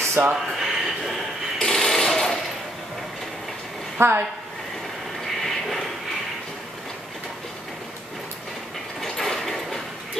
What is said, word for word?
Suck. Hi.